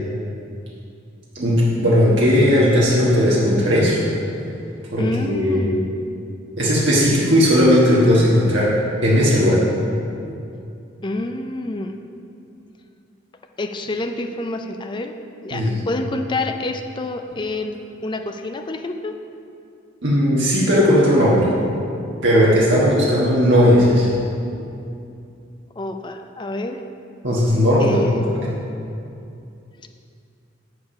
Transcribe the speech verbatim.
¿En qué- bueno, ¿en qué habitación puedes encontrar eso? Porque Mm, es específico y solamente lo puedes encontrar en ese lugar. mm. Excelente información. A ver, ya. ¿Puedo Y encontrar esto en una cocina, por ejemplo? mm, sí, pero con otro nombre. Pero el que estamos buscando no es ese. Opa, a ver. Entonces no lo podemos eh, marcar.